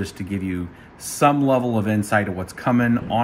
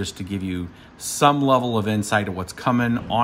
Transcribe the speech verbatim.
just to give you some level of insight of what's coming on